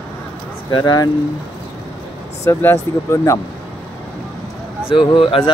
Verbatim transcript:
Sekarang sebelas tiga puluh enam. Zuhur azan